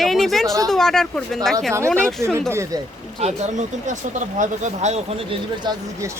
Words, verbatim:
এই নেবেন শুধু অর্ডার করবেন, দেখেন অনেক সুন্দর। আর যারা নতুন কাস্টমার তারা ভয় পায়, ভাই ওখানে ডেলিভারি চার্জ দিয়ে